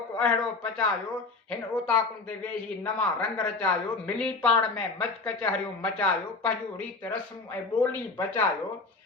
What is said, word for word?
अहिड़ो पचायो हिन ओताकुन ते वेही नवा रंग रचायो मिली पाण में मच कचहरियूं मचायो पंहिंजो रीत रस्मूं ऐं ॿोली बचायो